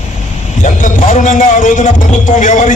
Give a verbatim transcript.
ఎంత దారుణంగా ఆ రోజున ప్రభుత్వం వ్యవహరించింది.